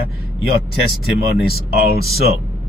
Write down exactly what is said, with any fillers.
your testimonies also.